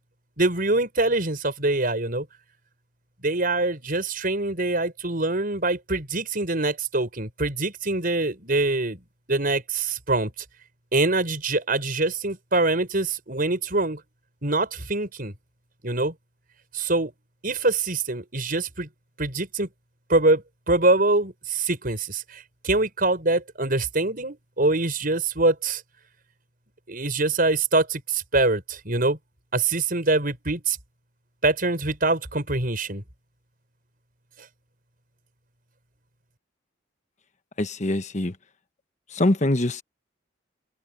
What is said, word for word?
the real intelligence of the A I, you know? They are just training the A I to learn by predicting the next token, predicting the the the next prompt, and adju- adjusting parameters when it's wrong, not thinking, you know. So if a system is just pre- predicting prob- probable sequences, can we call that understanding, or is just what is just a static parrot, you know, a system that repeats patterns without comprehension? I see, I see. Some things you